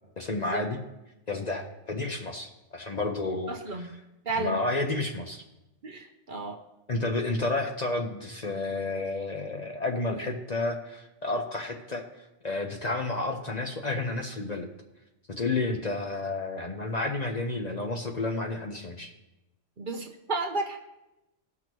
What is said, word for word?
في المعادي يا في دهب، فدي مش مصر عشان برضو. اصلا ما فعلا. آه، هي دي مش مصر. اه. انت ب... انت رايح تقعد في اجمل حته، ارقى حته، آه، بتتعامل مع ارقى ناس واغنى ناس في البلد. فتقول لي انت يعني ما المعادي ما جميله، لو مصر كلها المعادي محدش يمشي. بس عندك حق.